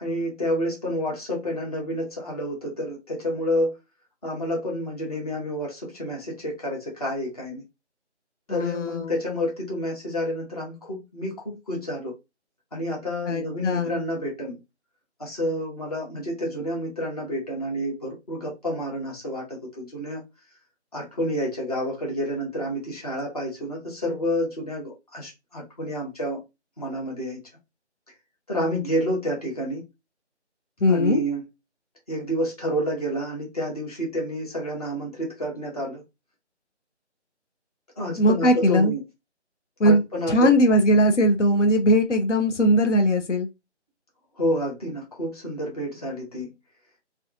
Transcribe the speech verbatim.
आणि त्यावेळेस पण WhatsApp आहे ना नवीनच आलं होतं. तर त्याच्यामुळं आम्हाला पण म्हणजे नेहमी आम्ही WhatsAppचे मेसेज चेक करायचं काय आहे, काय नाही. तर अ, मग हां. त्याच्यावरती तो मेसेज आल्यानंतर आम्ही खूप मी खूप खुश झालो आणि आता नवीन अच्छा. मित्रांना भेटेन, असं मला म्हणजे त्या जुन्या मित्रांना भेटेन आणि भरपूर गप्पा मारेन असं वाटत होतं. जुन्या आठवणी यायच्या गावाकडे गेल्यानंतर आम्ही ती शाळा पाहायचो ना, तर सर्व जुन्या ग आश आठवणी आमच्या मनामध्ये यायच्या. तर आम्ही गेलो त्या ठिकाणी आणि हं. एक दिवस ठरवला गेला आणि त्या दिवशी त्यांनी सगळ्यांना आमंत्रित करण्यात आलं. आज मग पण काय आठवतो केलं? मी. आज मग पण छान आठवतो. दिवस गेला असेल तो, म्हणजे भेट एकदम सुंदर झाली असेल. हो, अगदी ना. खूप सुंदर भेट झाली ती.